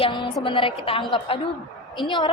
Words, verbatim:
yang sebenarnya kita anggap aduh ini orang